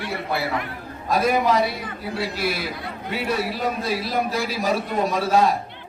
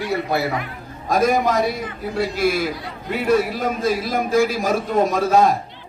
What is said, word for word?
பயணம். அதே மாதிரி இன்றைக்கு வீடு இல்லம் இல்லம் தேடி மருத்துவம் வருதா?